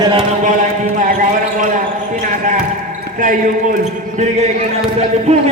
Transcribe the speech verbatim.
Dalam bola, Bima, kawan bola, Pinaka, Kayu Mul, jadi kayak